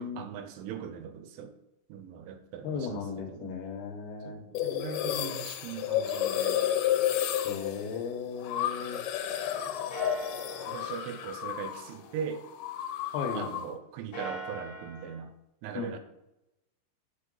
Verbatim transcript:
あんまりその良くないことですよ。まあ、やったりとかします。そうなんですね。私は結構それが行き過ぎて、はい、あの国から怒られてみたいな流れが